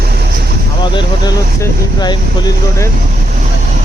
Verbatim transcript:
আমাদের হোটেল হচ্ছে ইব্রাহিম খলিল রোডের